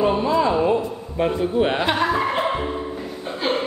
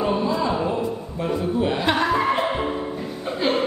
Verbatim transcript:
Kalau mau bantu gua